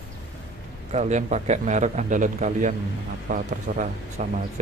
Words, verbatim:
Kalian pakai merek andalan kalian apa terserah, sama aja.